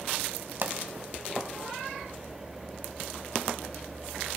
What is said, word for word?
(no speech)